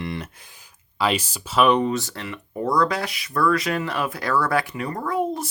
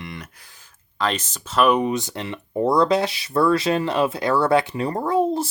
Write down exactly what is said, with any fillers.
I suppose, an Aurebesh version of Arabic numerals?